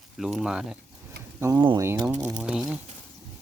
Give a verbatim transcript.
ลุ้นมาเลยน้องหมวยน้องหมวย